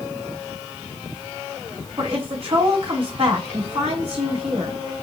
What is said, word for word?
For if the troll comes back and finds you here,